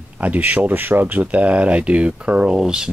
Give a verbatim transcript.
I do shoulder shrugs with that. I do curls.